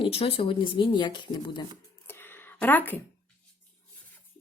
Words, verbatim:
Нічого сьогодні змін ніяких не буде. Раки.